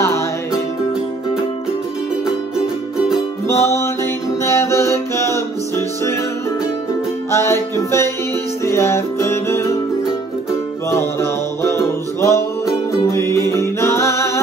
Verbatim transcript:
Morning never comes too soon. I can face the afternoon, but all those lonely nights